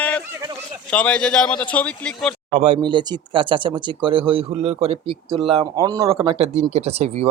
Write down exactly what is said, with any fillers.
সবাই যে যার মতো ছবি ক্লিক করছে, সবাই মিলে চিৎকার চেঁচামেচি করে হই হুল্লোড় করে পিক তুললাম। অন্যরকম একটা দিন কেটেছে ভিউ।